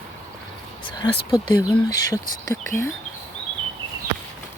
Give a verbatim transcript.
Зараз подивимось, що це таке.